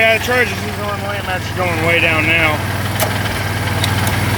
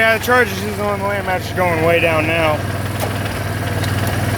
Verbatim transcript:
Yeah, the charger is going way, match is going way down now.